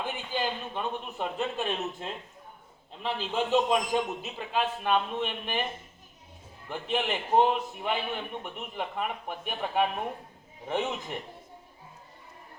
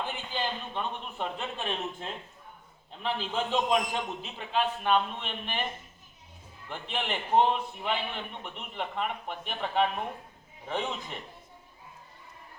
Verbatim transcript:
આવી રીતે એમનું ઘણું બધું સર્જન કરેલું છે. એમના નિબંધો પણ છે. બુદ્ધિ પ્રકાશ નામનું એમને ગદ્ય લેખો સિવાયનું એમનું બધું જ લખાણ પદ્ય પ્રકારનું રહ્યું છે.